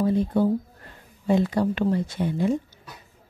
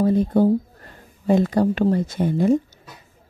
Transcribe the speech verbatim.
Assalamualaikum, welcome to my channel.